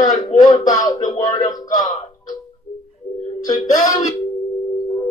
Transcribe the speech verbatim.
learn more about the Word of God. Today we